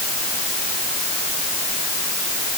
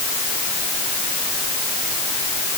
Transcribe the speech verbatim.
(no speech)